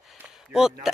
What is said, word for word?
Well, th